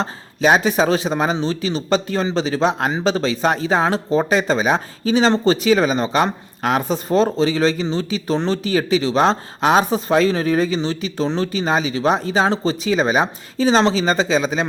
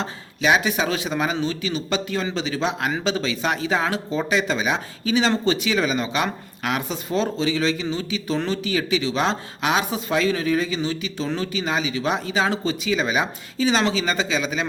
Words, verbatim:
Latex അറുപത് ശതമാനം നൂറ്റി മുപ്പത്തി ഒൻപത് രൂപ അൻപത് പൈസ. ഇതാണ് കോട്ടയത്തെ വില. ഇനി നമുക്ക് കൊച്ചിയിലെ വില നോക്കാം. ആർ എസ് എസ് ഫോർ ഒരു കിലോയ്ക്ക് നൂറ്റി തൊണ്ണൂറ്റി എട്ട് രൂപ. ആർ എസ് എസ് ഫൈവിന് ഒരു കിലോയ്ക്ക് നൂറ്റി തൊണ്ണൂറ്റി നാല് രൂപ. ഇതാണ് കൊച്ചിയിലെ വില. ഇനി നമുക്ക് ഇന്നത്തെ കേരളത്തിലെ